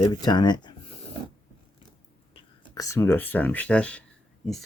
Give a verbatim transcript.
Bir tane kısım göstermişler.